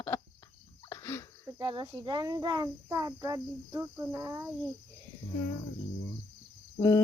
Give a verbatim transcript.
Bicara si Dandan, tak ada duduk lagi. Hmm.